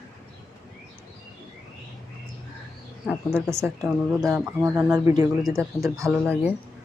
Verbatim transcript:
আপনাদের কাছে একটা অনুরোধ, আমার রান্নার ভিডিওগুলো যদি আপনাদের ভালো লাগে